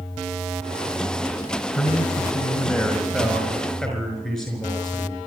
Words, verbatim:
Turning to the area found after increasing velocity.